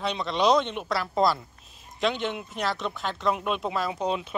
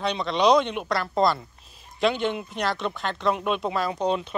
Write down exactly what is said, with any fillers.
ให้มากระโลยังลุกปรามปอนจังยังพญากรบขาดกรองโดยประมาณองค์พล